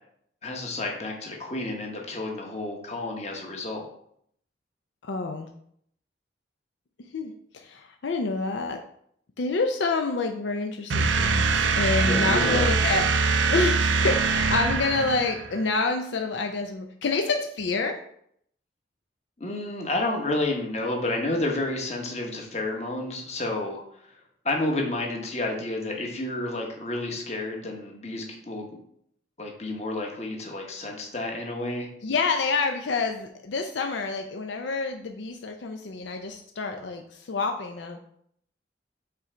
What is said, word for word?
pass the site back to the queen and end up killing the whole colony as a result. Oh. Hmm. I didn't know that. These are some, like, very interesting things, and Yeah, not yeah. really that I'm gonna, like now instead of, I guess can they sense fear? Mm, I don't really know, but I know they're very sensitive to pheromones. So I'm open-minded to the idea that if you're like really scared, then bees c- will like be more likely to like sense that in a way. Yeah, they are because this summer, like, whenever the bees start coming to me and I just start, like, swapping them